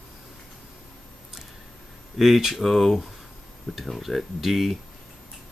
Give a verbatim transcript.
H O, what the hell is that? D